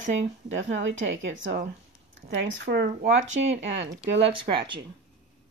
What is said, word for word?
Definitely take it. So thanks for watching and good luck scratching.